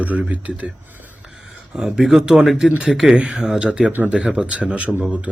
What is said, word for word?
জরুরি ভিত্তিতে। বিগত অনেকদিন থেকে জাতি আপনারা দেখা পাচ্ছেন না সম্ভবত